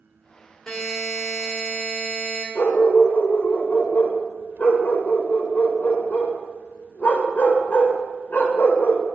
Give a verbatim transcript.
(no speech)